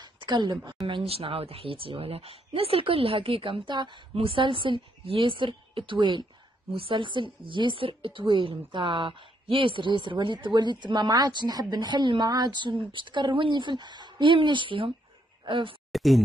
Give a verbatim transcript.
تكلم ما عنديش نعاود حياتي ولا الناس الكل هكاكا متاع مسلسل ياسر طويل، مسلسل ياسر طويل متاع ياسر ياسر وليت وليت ما عادش نحب نحل، ما عادش باش تكرهوني في ما يهمنيش فيهم.